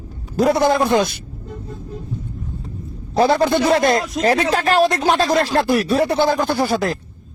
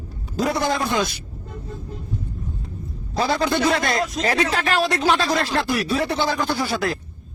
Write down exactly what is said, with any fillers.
দূরে তো কবার করছস কবার করছস দূরেতে এদিক টাকা ওদিক মাথা ঘুরেস না তুই দূরে তো কবার করছস ওর সাথে